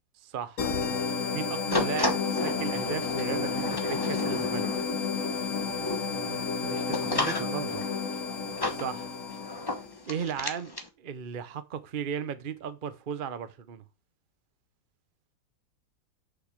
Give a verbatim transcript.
صح. مين أكتر لاعب سجل أهداف في ريال مدريد في تاريخ كأس الملك؟ صح. إيه العام اللي حقق فيه ريال مدريد أكبر فوز على برشلونة؟